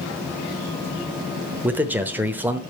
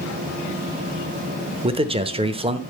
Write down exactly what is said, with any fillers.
With a gesture, he flung